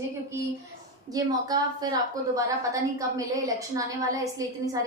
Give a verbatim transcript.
क्योंकि ये मौका फिर आपको दोबारा पता नहीं कब मिले, इलेक्शन आने वाला है, इसलिए इतनी सारी